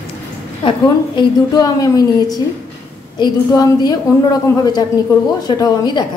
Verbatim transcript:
এখন এই দুটো আম আমি নিয়েছি, এই দুটো আম দিয়ে অন্য রকম ভাবে চাটনি করব, সেটাও আমি দেখাচ্ছি।